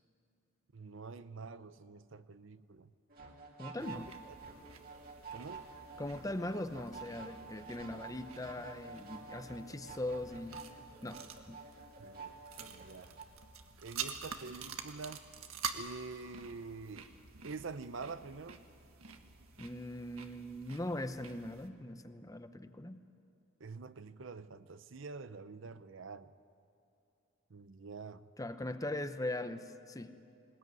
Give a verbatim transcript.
No hay magos en esta película. Como tal, no. ¿Cómo? Como tal, magos no, o sea, que tienen la varita y hacen hechizos y... No. En esta película eh, es animada primero. Mm, no es animada, no es animada la película. Es una película de fantasía de la vida real. Ya. Claro, con actores reales, sí.